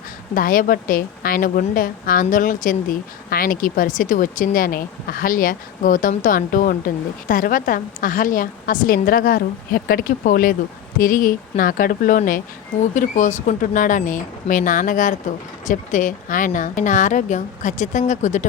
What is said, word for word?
దాయబట్టే ఆయన గుండె ఆందోళన చెంది ఆయనకి ఈ పరిస్థితి వచ్చింది అని అహల్య గౌతమ్తో అంటూ ఉంటుంది. తర్వాత అహల్య అసలు ఇంద్రగారు ఎక్కడికి పోలేదు, తిరిగి నా కడుపులోనే ఊపిరి పోసుకుంటున్నాడని మీ నాన్నగారితో చెప్తే ఆయన ఆయన ఆరోగ్యం ఖచ్చితంగా కుదుట